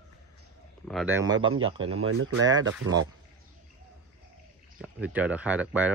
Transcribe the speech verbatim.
mà đang mới bấm giật rồi nó mới nứt lá đợt một thì chờ đợt hai đợt ba